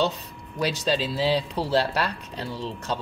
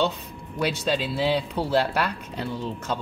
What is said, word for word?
off, wedge that in there, pull that back, and a little cover